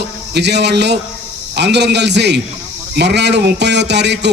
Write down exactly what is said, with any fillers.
విజయవాడలో అందరం కలిసి మర్నాడు ముప్పైవ తారీఖు